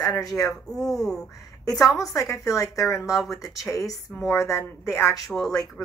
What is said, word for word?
energy of, ooh, it's almost like I feel like they're in love with the chase more than the actual like